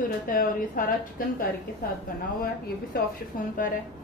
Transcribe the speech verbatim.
खूबसूरत है और ये सारा चिकनकारी के साथ बना हुआ है। ये भी सॉफ्ट शिफॉन पर है।